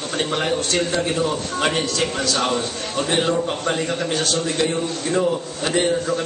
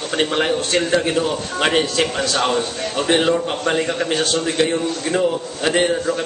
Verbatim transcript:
Panimalayo silda Ginoo nga din safe and sound. O din Lord pagbalik ka kami sa sunod gayon Ginoo nga din